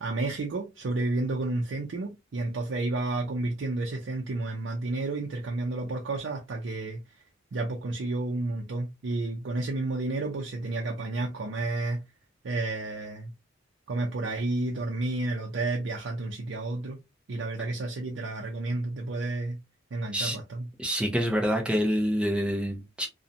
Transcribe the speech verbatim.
a México sobreviviendo con un céntimo y entonces iba convirtiendo ese céntimo en más dinero, intercambiándolo por cosas hasta que ya pues consiguió un montón. Y con ese mismo dinero pues se tenía que apañar, comer, eh, comer por ahí, dormir en el hotel, viajar de un sitio a otro. Y la verdad que esa serie te la recomiendo, te puede enganchar Sí, bastante. sí que es verdad que el,